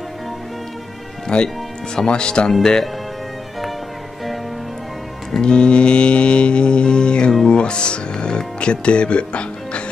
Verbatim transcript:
はい、冷ましたんで、にー、うわ、すっげえデブ。